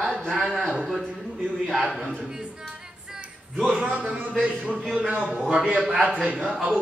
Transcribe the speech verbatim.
जाना हुकति यो याद भन्छ जोसँग तपाईँ उतै सुर्तियो न भोगटे पात छैन अब